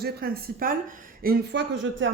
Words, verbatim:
principal. Et une fois que je termine